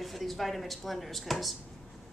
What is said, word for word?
for these Vitamix blenders, because